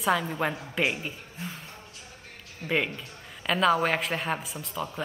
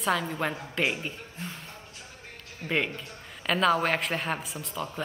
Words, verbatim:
time we went big. Big. And now we actually have some stock left.